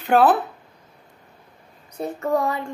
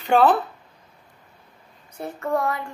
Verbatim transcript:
From? Silkworm.